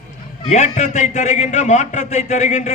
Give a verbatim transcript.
ஏற்றத்தை தருகின்ற மாற்றத்தை தருகின்ற